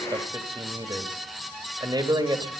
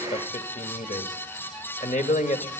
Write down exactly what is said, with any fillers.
by sixteen meters, enabling it